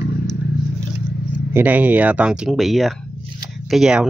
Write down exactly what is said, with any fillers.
Thì đây thì toàn chuẩn bị cái dao